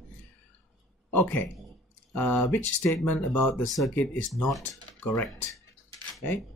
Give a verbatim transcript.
Okay, uh, which statement about the circuit is not correct? Okay,